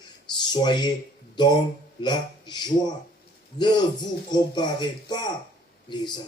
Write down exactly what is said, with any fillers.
Soyez dans la joie. Ne vous comparez pas les uns